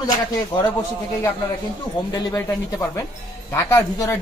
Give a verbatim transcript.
জায়গা থেকে ঘরে বসে থেকেই আপনারা কিন্তু হোম ডেলিভারিটা নিতে পারবেন। ঢাকার ভিতরে